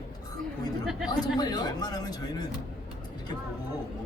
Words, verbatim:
보이더라고요. 아 정말요? 웬만하면 저희는 이렇게 보고